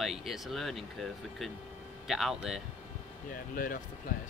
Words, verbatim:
It's a learning curve. We can get out there. Yeah, and learn off the players.